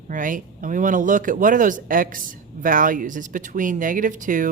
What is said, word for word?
right? And we want to look at what are those x values. It's between negative two